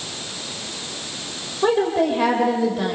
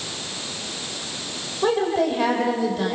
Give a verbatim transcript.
Why don't they have it in the dining